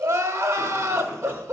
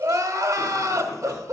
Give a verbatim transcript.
Ah!